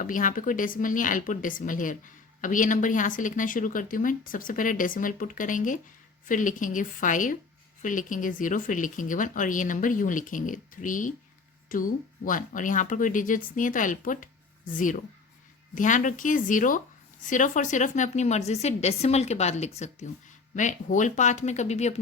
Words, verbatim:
अब यहाँ पे कोई डेसिमल नहीं है, I will put decimal here. अब ये नंबर यहाँ से लिखना शुरू करती हूँ मैं। सबसे पहले डेसिमल पुट करेंगे, फिर लिखेंगे फाइव, फिर लिखेंगे ज़ीरो, फिर लिखेंगे वन, और ये नंबर यूँ लिखेंगे थ्री टू वन, और यहाँ पर कोई डिजिट्स नहीं है तो आई विल पुट ज़ीरो। ध्यान रखिए ज़ीरो सिर्फ और सिर्फ मैं अपनी मर्ज़ी से डेसिमल के बाद लिख सकती हूँ। मैं होल पार्ट में कभी भी अपनी